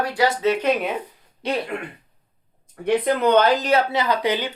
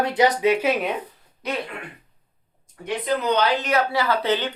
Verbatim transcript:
अभी जस्ट देखेंगे कि जैसे मोबाइल लिए अपने हथेली